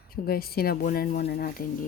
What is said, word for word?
So guys, sinabunan muna natin dito.